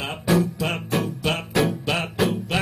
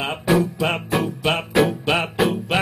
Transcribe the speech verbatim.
Bop, boop, bop, boop, bop, boop, bop, boop, bop.